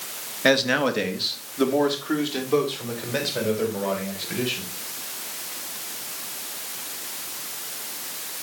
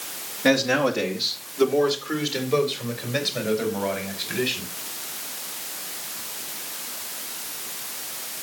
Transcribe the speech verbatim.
As nowadays, the Moors cruised in boats from the commencement of their marauding expedition.